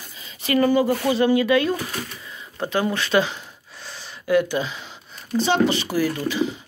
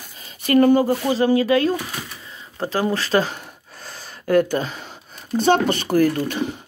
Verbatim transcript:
Сильно много козам не даю, потому что это к запуску идут.